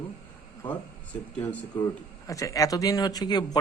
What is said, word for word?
for safety and security. আচ্ছা, এতদিন হচ্ছে কি